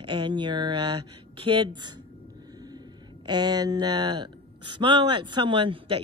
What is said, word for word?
and your uh, kids, and uh, smile at someone that